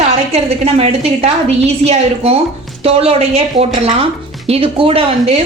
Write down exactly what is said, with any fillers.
அரைக்கிறதுக்கு நம்ம எடுத்துக்கிட்டால் அது ஈஸியாக இருக்கும். தோலோடையே போட்டுடலாம். இது கூட வந்து